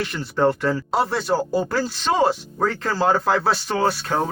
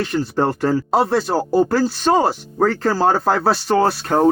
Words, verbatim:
built in of this are open source, where you can modify the source code